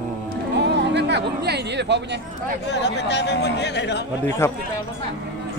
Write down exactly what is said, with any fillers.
ผมใหญ่ดีเลยพอเป็นไงสวัสดีครับ